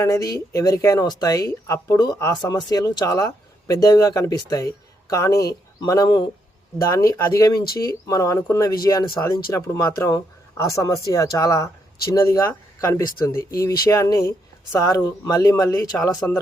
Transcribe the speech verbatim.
అనేది ఎవరికైనా వస్తాయి. అప్పుడు ఆ సమస్యలు చాలా పెద్దవిగా కనిపిస్తాయి. కానీ మనము దాన్ని అధిగమించి మనం అనుకున్న విజయాన్ని సాధించినప్పుడు మాత్రం ఆ సమస్య చాలా చిన్నదిగా కనిపిస్తుంది. ఈ విషయాన్ని సారు మళ్ళీ మళ్ళీ చాలా సందర్భాలు